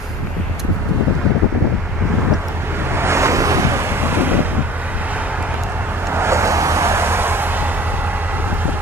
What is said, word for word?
(no speech)